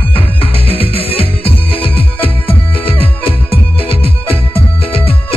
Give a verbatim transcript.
(no speech)